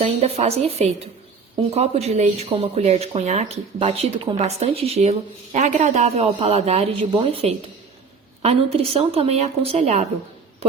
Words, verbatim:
ainda fazem efeito. Um copo de leite com uma colher de conhaque, batido com bastante gelo, é agradável ao paladar e de bom efeito. A nutrição também é aconselhável,